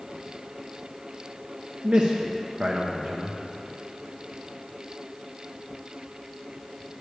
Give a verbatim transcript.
"Mystery," cried Uncle John.